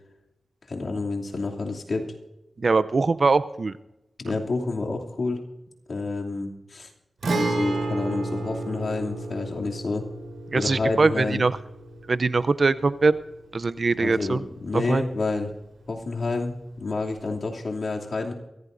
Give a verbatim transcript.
Keine Ahnung, wen es da noch alles gibt. Ja, aber Bochum war auch cool. Ja, Bochum war auch cool. Ähm, also, keine Ahnung, so Hoffenheim feiere ich auch nicht so. Hättest du dich gefreut, wenn die noch, wenn die noch runtergekommen wären? Also in die Relegation? Also, nee, weil Hoffenheim mag ich dann doch schon mehr als Heidenheim.